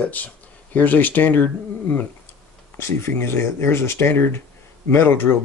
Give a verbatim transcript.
Here's a standard, see if you can see it, there's a standard metal drill